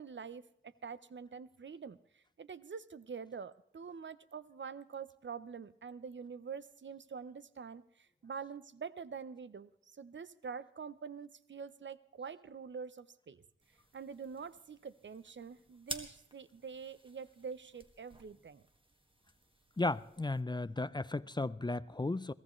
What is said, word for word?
life, attachment, and freedom. It exists together. Too much of one causes problem, and the universe seems to understand balance better than we do. So this dark components feels like quiet rulers of space, and they do not seek attention. They see, they yet they shape everything. Yeah, and uh, the effects of black holes